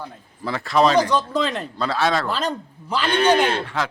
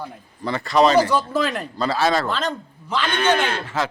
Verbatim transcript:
মানে খাওয়াই নাই, যত্নই নাই, মানে আয়না ঘর, মানে মালিকই নাই।